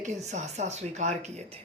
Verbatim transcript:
लेकिन सहसा स्वीकार किए थे।